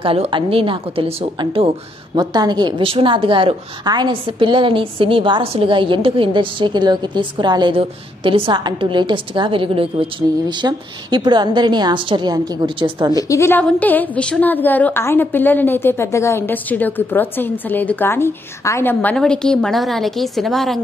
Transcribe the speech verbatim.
కలు అన్నీ నాకు తెలుసు అంటూ మొత్తానికి విశ్వనాథ్ గారు ఆయన పిల్లలని సినీ వారసులుగా ఎందుకు ఇండస్ట్రీలోకి తీసుకురాలేదు తెలుసా అంటూ లేటెస్ట్ గా వెలుగులోకి వచ్చిన ఈ విషయం ఇప్పుడు అందరినీ ఆశ్చర్యానికి గురి చేస్తోంది. ఇదిలా ఉంటే విశ్వనాథ్ గారు ఆయన పిల్లలనైతే పెద్దగా ఇండస్ట్రీలోకి ప్రోత్సహించలేదు, కానీ ఆయన మనవడికి మనవరాలకి సినిమా రంగం